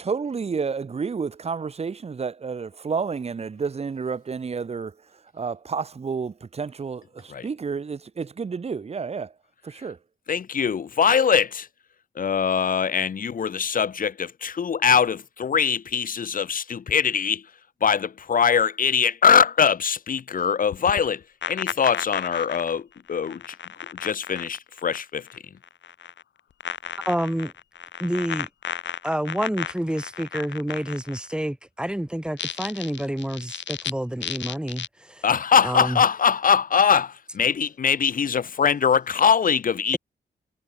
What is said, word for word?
totally uh, agree with conversations that, that are flowing and it doesn't interrupt any other uh, possible potential speaker. Right. It's it's good to do. Yeah, yeah, for sure. Thank you. Violet, uh, and you were the subject of two out of three pieces of stupidity by the prior idiot uh, speaker. Uh, Violet, any thoughts on our uh, uh, just finished Fresh fifteen? Um, the uh, one previous speaker who made his mistake, I didn't think I could find anybody more despicable than E-Money. Um, maybe maybe he's a friend or a colleague of E.